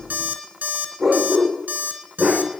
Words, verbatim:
(no speech)